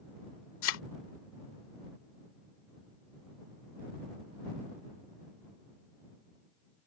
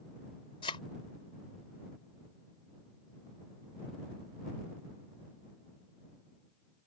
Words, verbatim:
(no speech)